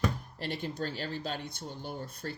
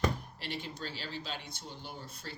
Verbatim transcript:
and it can bring everybody to a lower frequency.